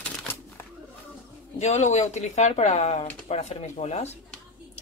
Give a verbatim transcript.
Yo lo voy a utilizar para, para hacer mis bolas.